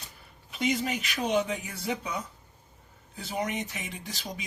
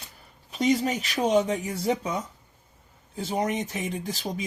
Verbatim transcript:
Please make sure that your zipper is orientated. This will be